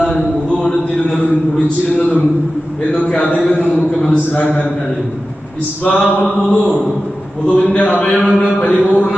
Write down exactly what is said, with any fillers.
wudu എടുത്തിരുന്നതും കുളിച്ചിരുന്നതും എന്നൊക്കെ അതിൽ നിന്ന് നമുക്ക് മനസ്സിലാക്കാൻ കഴിയും. ഇസ്ബാഹുൽ വുദൂ, വുദൂവിന്റെ അവയവങ്ങൾ പരിപൂർണ്ണ